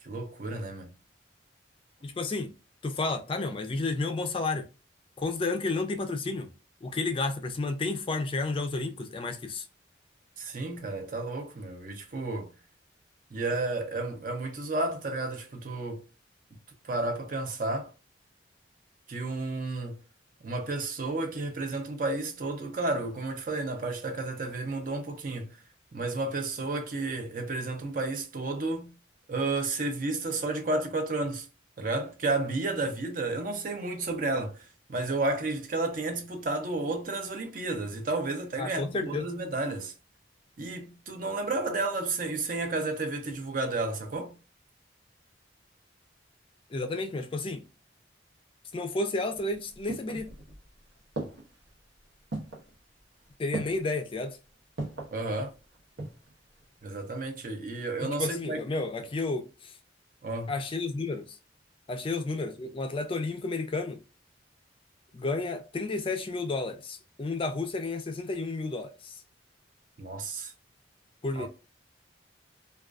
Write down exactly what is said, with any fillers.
Que loucura, né, meu? E tipo assim, tu fala, tá, meu, mas vinte e dois mil é um bom salário. Considerando que ele não tem patrocínio, o que ele gasta pra se manter em forma e chegar nos Jogos Olímpicos é mais que isso. Sim, cara, tá louco, meu. E tipo, e é, é, é muito zoado, tá ligado? Tipo, tu, tu parar pra pensar que um, uma pessoa que representa um país todo, claro, como eu te falei, na parte da Casa T V mudou um pouquinho, mas uma pessoa que representa um país todo, ah, ser vista só de quatro em quatro anos, tá ligado? Porque a Bia da vida, eu não sei muito sobre ela, mas eu acredito que ela tenha disputado outras Olimpíadas e talvez até Ah, com ganhado outras certeza. medalhas. E tu não lembrava dela sem, sem a Casa T V ter divulgado ela, sacou? Exatamente, meu. Tipo assim, se não fosse ela, a gente nem saberia. Teria nem ideia, tá ligado? Aham, exatamente. E eu eu E não tipo sei como assim, é que. meu, aqui eu Ó, achei os números. Achei os números. Um atleta olímpico americano ganha trinta e sete mil dólares. Um da Rússia ganha sessenta e um mil dólares nossa. por mês.